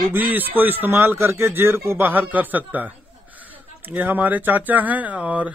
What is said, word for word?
वो भी इसको इस्तेमाल करके जेर को बाहर कर सकता है। ये हमारे चाचा हैं और